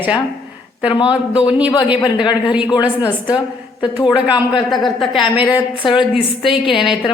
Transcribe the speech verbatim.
तर मग दोन्ही बघेपर्यंत, कारण घरी कोणच नसतं, तर थोडं काम करता करता कॅमेऱ्यात सगळं दिसतंय की नाही, नाहीतर